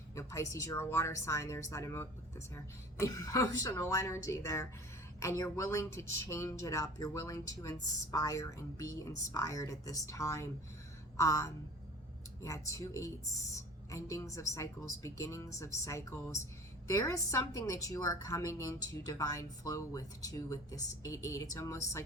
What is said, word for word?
You know, Pisces, you're a water sign. There's that emo- look at this hair, the emotional energy there. And you're willing to change it up. You're willing to inspire and be inspired at this time. Um, yeah, two eights, endings of cycles, beginnings of cycles. There is something that you are coming into divine flow with too, with this eight eight. It's almost like